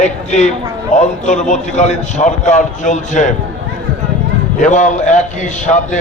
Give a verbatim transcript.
একটি অন্তর্বর্তীকালীন সরকার চলছে এবং একই সাথে